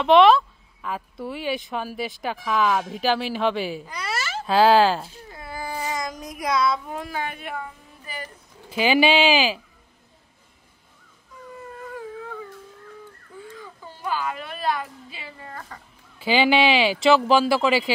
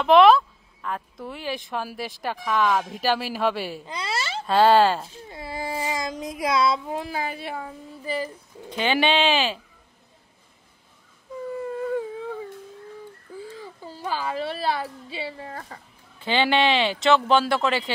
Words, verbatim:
খাবো আর তুই এই সন্দেশটা খা, ভিটামিন হবে। হ্যাঁ আমি খাবো না সন্দেশ। খেনে ভালো লাগছে না। খেনে চোখ বন্ধ করে খে।